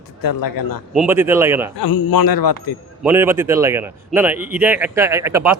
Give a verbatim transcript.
তেল লাগে না, মোমবাতি তেল লাগে না, মনের বাতি মনের বাতি তেল লাগে না। না না এটা একটা একটা